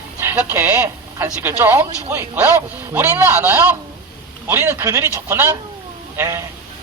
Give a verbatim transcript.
자, 이렇게 간식을 좀 주고 있고요. 우리는 안 와요? 우리는 그늘이 좋구나? 예.